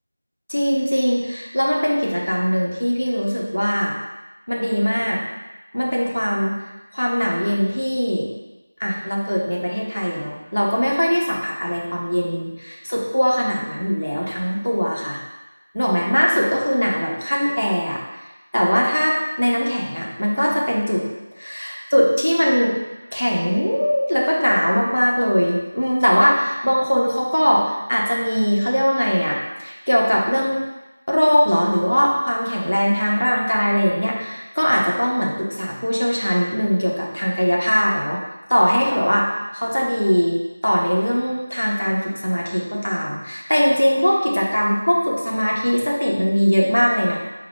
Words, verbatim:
จริง ๆ แล้วมันเป็นกิจกรรมหนึ่งที่พี่รู้สึกว่ามันดีมาก มันเป็นความ ความหนาวเย็นที่ อะ เราเกิดในประเทศไทยอะเนาะ เราก็ไม่ค่อยได้สัมผัสอะไรความเย็นสุดขั้วขนาดนั้นอยู่แล้วทั้งตัวค่ะ นึกออกไหม มากสุดก็คือหนาวแบบขั้นแอร์อะ แต่ว่าถ้าในน้ำแข็งอะ มันก็จะเป็นจุด จุดที่มันแข็ง แล้วก็หนาวมาก ๆ เลย อืม แต่ว่าบางคนเขาก็อาจจะมี เขาเรียกว่าไงอะ เกี่ยวกับเรื่องโรคเหรอ หรือว่าความแข็งแรงทางร่างกาย อะไรอย่างเงี้ย ก็อาจจะต้องเหมือนปรึกษาผู้เชี่ยวชาญนิดหนึ่งเกี่ยวกับทางกายภาพอะเนาะ ต่อให้แบบว่าเขาจะดีต่อในเรื่องทางการฝึกสมาธิก็ตาม แต่จริง ๆ พวกกิจกรรม พวกฝึกสมาธิ สติ มันมีเยอะมากเลยนะ